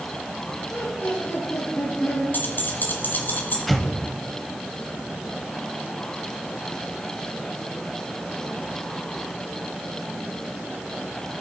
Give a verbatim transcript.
(no speech)